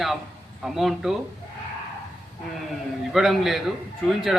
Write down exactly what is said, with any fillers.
amount ఇవ్వడం లేదు, చూపించడం